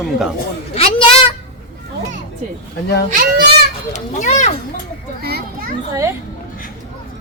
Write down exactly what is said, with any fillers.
안녕. 안녕. 안녕. 안녕. 인사해.